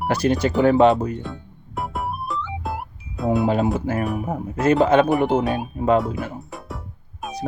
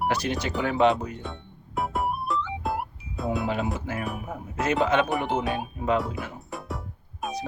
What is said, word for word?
Kasi sinecheck ko na yung baboy. Kung malambot na yung baboy. Kasi alam ko luto na yun, yung baboy na lang.